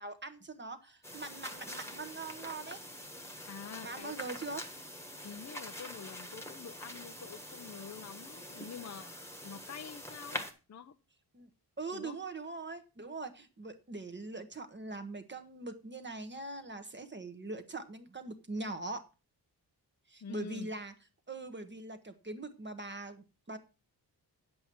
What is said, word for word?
Táo ăn cho nó mặn mặn mặn mặn ngon ngon ngon đấy. À, đã bao giờ chưa? Hình như là tôi một lần tôi cũng được ăn nhưng tôi cũng không nhớ lắm. Nhưng mà nó cay sao? Nó Ừ đúng, đúng rồi đúng rồi đúng rồi để lựa chọn làm mấy con mực như này nhá là sẽ phải lựa chọn những con mực nhỏ, bởi vì Ừ. là ừ bởi vì là kiểu cái mực mà bà bà